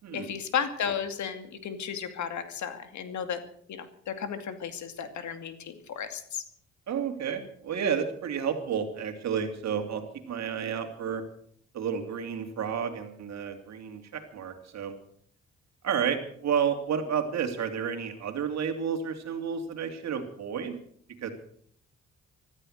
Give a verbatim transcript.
If Hmm. you spot those, then you can choose your products uh, and know that you know they're coming from places that better maintain forests. Oh, okay. Well, yeah, that's pretty helpful actually. So I'll keep my eye out for the little green frog and the green check mark. So, all right. Well, what about this? Are there any other labels or symbols that I should avoid? Because